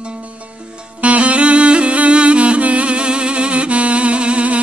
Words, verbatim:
(no speech)